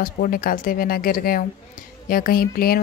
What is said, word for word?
passport निकालते हुए ना गिर गए हों या कहीं प्लेन